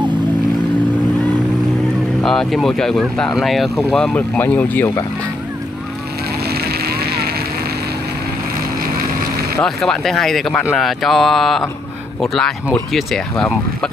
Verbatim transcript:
À, trên bầu trời của chúng ta hôm nay không có được bao nhiêu chiều cả. Rồi các bạn thấy hay thì các bạn cho một like, một chia sẻ và